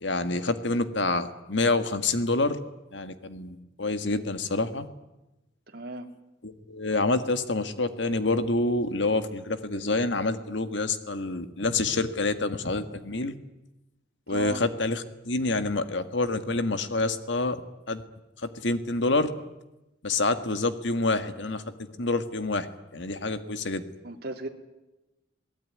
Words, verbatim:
يعني خدت منه بتاع مية وخمسين دولار، يعني كان كويس جدا الصراحة. تمام. آه، عملت يا اسطى مشروع تاني برضو اللي هو في الجرافيك ديزاين، عملت لوجو يا اسطى لنفس الشركة اللي هي بتاعت مساعدة التجميل، اه. وخدت عليه خمسين، يعني ما- يعتبر اجمالي المشروع يا اسطى خد- خدت فيه ميتين دولار. بس قعدت بالظبط يوم واحد، يعني انا خدت ميتين دولار في يوم واحد، يعني دي حاجة كويسة جدا. ممتاز جدا.